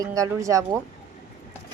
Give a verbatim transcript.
বেঙ্গালুরু যাব।